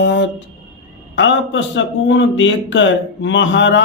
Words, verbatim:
आपसगुण देखकर महाराज